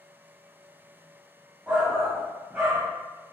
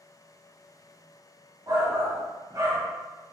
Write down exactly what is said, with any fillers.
(no speech)